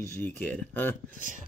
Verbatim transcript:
G kid, huh?